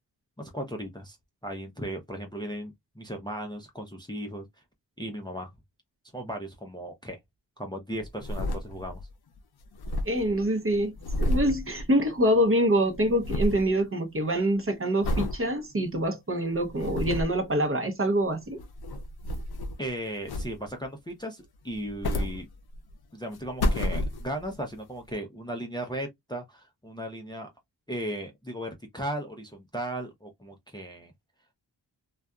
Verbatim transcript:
unas cuatro horitas. Ahí entre, por ejemplo, vienen mis hermanos con sus hijos y mi mamá. Somos varios, como, ¿qué? Como diez personas, entonces jugamos. Eh, no sé si, pues nunca he jugado bingo, tengo que- entendido como que van sacando fichas y tú vas poniendo como llenando la palabra, ¿es algo así? Eh, sí, vas sacando fichas y, y realmente como que ganas haciendo como que una línea recta, una línea, eh, digo, vertical, horizontal o como que